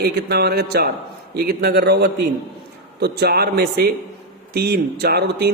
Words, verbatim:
ये कितना मारेगा चार, ये कितना कर रहा होगा तीन, तो चार में से तीन, चार और तीन